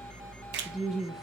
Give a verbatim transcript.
Die hier diese